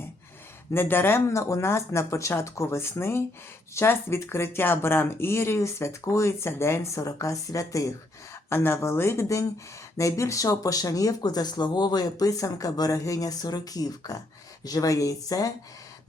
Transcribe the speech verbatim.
Недаремно у нас на початку весни, в час відкриття брам Ірію, святкується День сорока святих, а на Великдень найбільшого пошанівку заслуговує писанка Берегиня Сороківка, живе яйце,